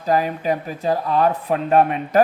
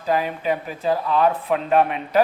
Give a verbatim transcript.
time temperature are fundamental